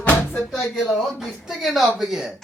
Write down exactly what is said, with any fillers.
Set ആക്കിയല്ലോ gift ഒക്കെ ഉണ്ടോ അപ്പക്ക്?